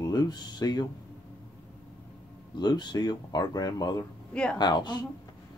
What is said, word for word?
Lucille, Lucille, our grandmother, yeah. house. Mm-hmm.